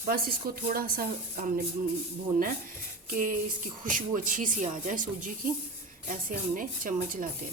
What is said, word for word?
बस इसको थोड़ा सा हमने भूनना है कि इसकी खुशबू अच्छी सी आ जाए सूजी की। ऐसे हमने चम्मच लाते